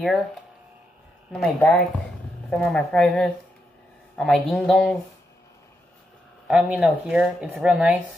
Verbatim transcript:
Here, on my back, somewhere in my privates, on my ding dongs. I mean, no, here, it's real nice.